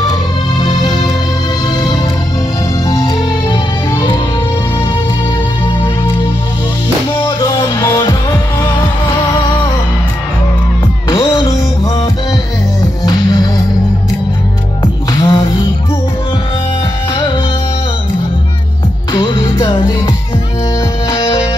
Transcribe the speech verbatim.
কবিতা লিখে